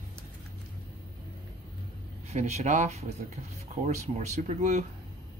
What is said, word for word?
Finish it off with, of course, more super glue.